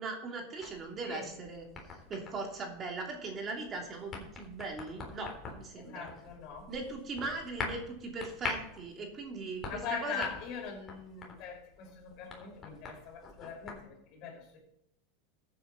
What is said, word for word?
Una, un'attrice non deve essere per forza bella, perché nella vita siamo tutti belli? No, mi sembra. No, no. Né tutti magri né tutti perfetti, e quindi ma questa guarda, cosa... Io non... questo argomento mi interessa particolarmente perché, ripeto,